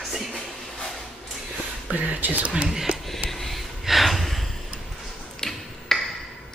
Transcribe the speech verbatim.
See? But I just wanted to